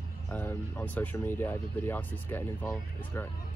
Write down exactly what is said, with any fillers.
um, on social media. Everybody else is getting involved. It's great.